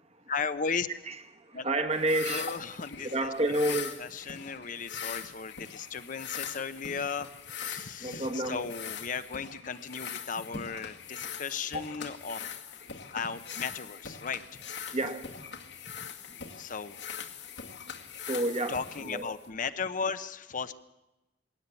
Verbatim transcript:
Hi, what is uh, Hi Manish, so good this is afternoon. Darshan. Really sorry for the disturbances earlier. No problem. So we are going to continue with our discussion of our metaverse, right? Yeah. So So yeah. talking Uh, about metaverse, first